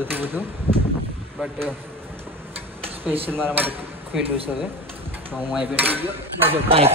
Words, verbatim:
હતું બધું, but special મારા માટે ખોલ્યું છે હવે તો હું અહીં બેઠી ગયો.